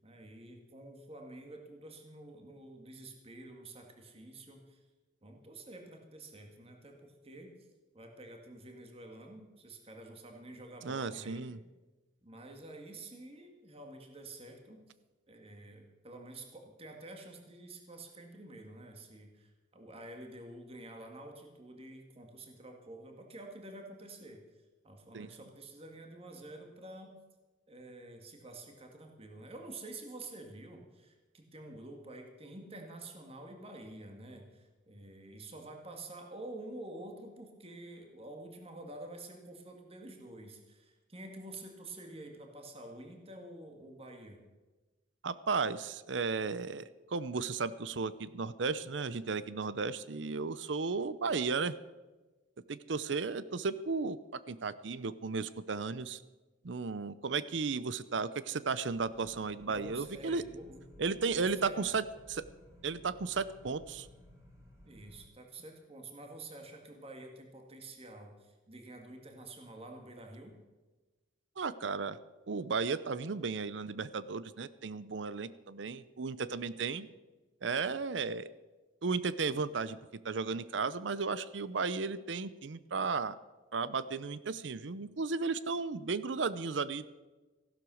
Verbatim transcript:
né? E com o Flamengo é tudo assim no, no desespero, no sacrifício. Vamos torcer para que dê certo, né? Até porque vai pegar time venezuelano, esses caras não sabem nem jogar bola Ah, direito. sim. Mas aí, se realmente der certo, é, pelo menos co- tem até a chance de se classificar em primeiro, né? Se a L D U ganhar lá na altitude contra o Central Córdoba, que é o que deve acontecer. O Flamengo Sim. só precisa ganhar de um a zero para se classificar tranquilo, né? Eu não sei se você viu que tem um grupo aí que tem Internacional e Bahia, né? É, e só vai passar ou um ou outro, porque a última rodada vai ser um confronto deles dois. Quem é que você torceria aí para passar, o Inter ou o Bahia? Rapaz, é, como você sabe que eu sou aqui do Nordeste, né? A gente é aqui do Nordeste e eu sou Bahia, né? Eu tenho que torcer, torcer para quem tá aqui, meu, com meus conterrâneos. Não, como é que você tá? O que é que você tá achando da atuação aí do Bahia? Eu Nossa, vi que ele, é, vo- ele tem, ele tá com você. sete, se- ele tá com sete pontos. Isso, está com sete pontos. Mas você acha que o Bahia tem potencial de ganhar do Internacional lá no Beira-Rio? Ah, cara, o Bahia tá vindo bem aí na Libertadores, né? Tem um bom elenco também. O Inter também tem. É, o Inter tem vantagem porque tá jogando em casa, mas eu acho que o Bahia ele tem time pra para bater no Inter sim, viu? Inclusive eles estão bem grudadinhos ali.